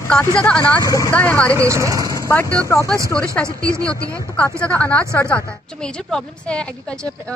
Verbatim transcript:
काफ़ी ज़्यादा अनाज उगता है हमारे देश में, बट प्रॉपर स्टोरेज फैसिलिटीज़ नहीं होती हैं, तो काफ़ी ज़्यादा अनाज सड़ जाता है। जो मेजर प्रॉब्लम्स है एग्रीकल्चर